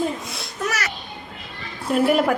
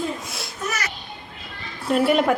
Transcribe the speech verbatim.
நண்டில்